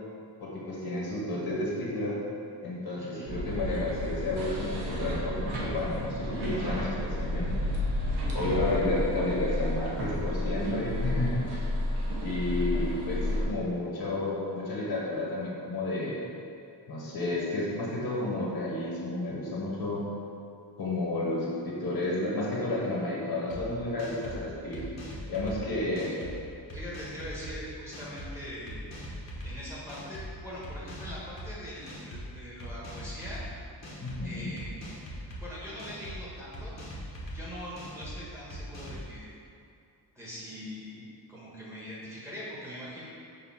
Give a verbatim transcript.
porque pues tiene sus dotes de escritura, entonces creo que María García se abre como un poco de forma para nuestros queridos años precisamente. Hoy va a vender Gabriel García Márquez, por siempre. Y pues como mucho, mucha literatura también como de, no sé, es que es más que todo como realismo, me gusta mucho como los escritores, más que todo latinoamericanos, son muy realistas al escribir. Digamos que... Fíjate, te iba a decir justamente en esa parte, bueno, por ejemplo, en la parte de, de la poesía, eh, bueno, yo no he leído tanto, yo no, no estoy tan seguro de, que, de si como que me identificaría, porque me imagino,